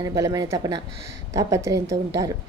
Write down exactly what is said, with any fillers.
అని బలమైన తపన తాపత్రయంతో ఉంటారు.